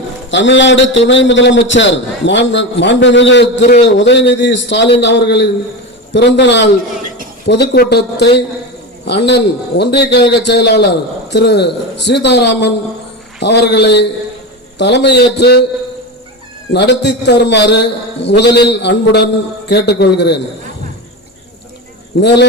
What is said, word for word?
தமிழ்நாடு துணை முதலமைச்சர் மாண்புமிகு திரு உதயநிதி ஸ்டாலின் அவர்களின் பிறந்த நாள் பொதுக்கூட்டத்தை அண்ணன் ஒன்றிய கழக செயலாளர் திரு சீதாராமன் அவர்களை தலைமையேற்று நடத்தி தருமாறு முதலில் அன்புடன் கேட்டுக்கொள்கிறேன். மேலும்